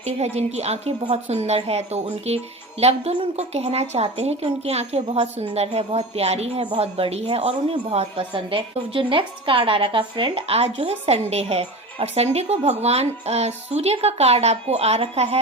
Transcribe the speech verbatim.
है जिनकी आंखें बहुत सुंदर है, तो उनके लव्ड वन उनको कहना चाहते हैं कि उनकी आंखें बहुत सुंदर है, बहुत प्यारी है, बहुत बड़ी है और उन्हें बहुत पसंद है। तो जो नेक्स्ट कार्ड आ रहा है फ्रेंड, आज जो है संडे है और संडे को भगवान सूर्य का कार्ड आपको आ रखा है।